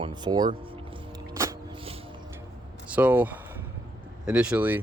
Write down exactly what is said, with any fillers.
one four. So initially